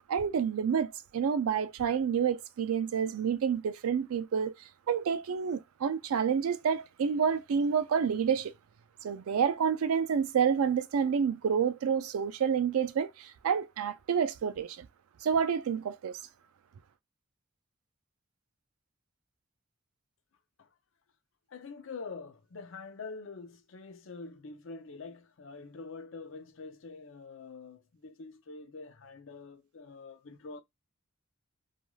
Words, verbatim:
and the limits, you know, by trying new experiences, meeting different people, and taking on challenges that involve teamwork or leadership. So their confidence and self understanding grow through social engagement and active exploration. So what do you think of this? I think uh, they handle stress uh, differently. Like uh, introvert, uh, when stressed, uh, they feel stress. They handle uh, withdraw